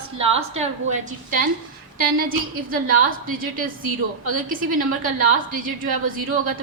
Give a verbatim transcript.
Last है वो है जी टेन। टेन है जी if the last digit is zero, अगर किसी भी नंबर का लास्ट डिजिट जो है वो ज़ीरो होगा तो